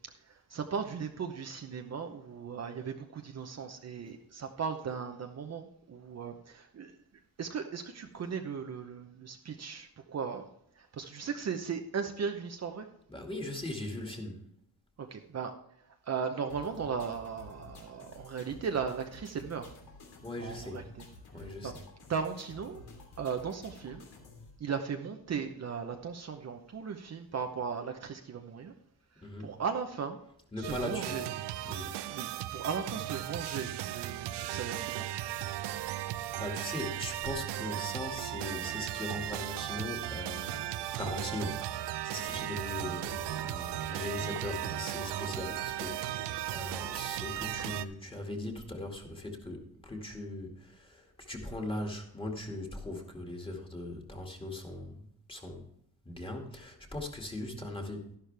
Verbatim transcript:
Ça part d'une époque du cinéma où euh, il y avait beaucoup d'innocence et ça parle d'un d'un moment où. euh, Est-ce que, est-ce que tu connais le, le- le- le speech? Pourquoi? Parce que tu sais que c'est c'est inspiré d'une histoire vraie? Bah oui, je sais, j'ai vu le film. Ok, ben euh, normalement dans la. En réalité, la- l'actrice elle meurt. Ouais, je En, en sais. réalité. Ouais, je Enfin, sais. Tarantino, euh, dans son film, il a fait monter la, la tension durant tout le film par rapport à l'actrice qui va mourir, Mhm. pour à la fin Ne se pas la tuer. venger. Oui. Oui, pour à la fin se venger du du serial killer. Bah, tu sais, je pense que ça, c'est c'est ce qui rend Tarantino euh, Tarantino. C'est ce qui fait de lui un réalisateur assez spécial. Parce que ce que tu, tu avais dit tout à l'heure sur le fait que plus tu, plus tu prends de l'âge, moins tu trouves que les œuvres de Tarantino sont, sont bien. Je pense que c'est juste un avis